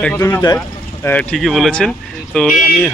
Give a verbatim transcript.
একদমই তাই, ঠিকই বলেছেন। তো আমি